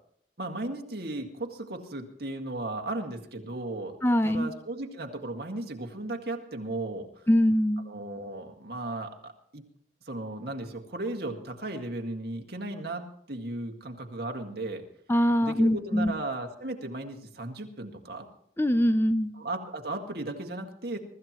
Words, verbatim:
ま、毎日コツコツっていうのはあるんですけど、ただはい。正直なところ毎日ごふんだけあっても、うーあん。の、まあ、いその、なんでしょう、これ以上高いレベルに行けないなっていう感覚があるんで、ああ、うできることんうん。なら、せめて毎日さんじゅっぷんとか。うんうんうん。ああとアプリだけじゃなくて